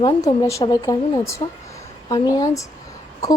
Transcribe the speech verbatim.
তোমরা সবাই কেমন আছো? আমি আজ খুব